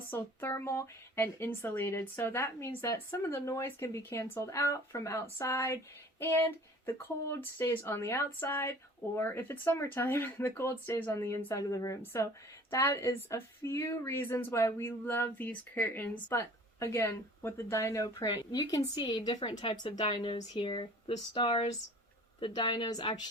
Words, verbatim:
also thermal and insulated. So that means that some of the noise can be canceled out from outside and the cold stays on the outside, or if it's summertime, the cold stays on the inside of the room. So that is a few reasons why we love these curtains. But again, with the dino print, you can see different types of dinos here. The stars, the dinos actually